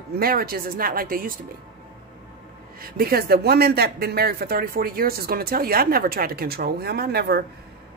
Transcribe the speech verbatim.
marriages is not like they used to be. Because the woman that been married for thirty, forty years is going to tell you, I never tried to control him. I never